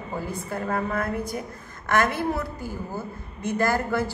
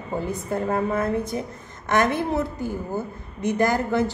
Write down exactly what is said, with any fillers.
Polish કરવામાં આવી છે। આવી મૂર્તિઓ દીદારગંજ